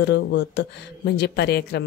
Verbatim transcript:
र व त म्हणजे पर्याय क्रमांक